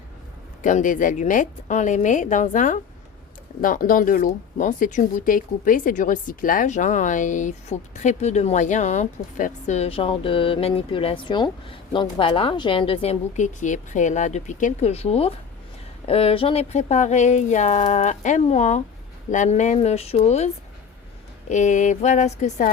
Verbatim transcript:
comme des allumettes, on les met dans un dans, dans de l'eau. Bon, c'est une bouteille coupée, c'est du recyclage, hein, il faut très peu de moyens hein, pour faire ce genre de manipulation. Donc voilà, j'ai un deuxième bouquet qui est prêt là depuis quelques jours. Euh, j'en ai préparé il y a un mois la même chose et voilà ce que ça